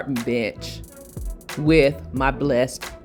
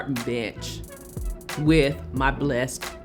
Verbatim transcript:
bench with my blessed